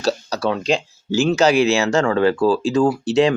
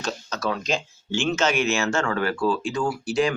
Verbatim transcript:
ಅಕೌಂಟ್ಗೆ ಲಿಂಕ್ ಆಗಿದೆಯಾ ಅಂತ ನೋಡಬೇಕು. ಇದು ಇದೇ